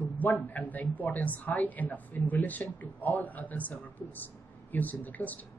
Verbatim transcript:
one and the importance high enough in relation to all other server pools used in the cluster.